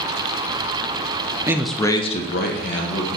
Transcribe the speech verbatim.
Amos raised his right hand, looking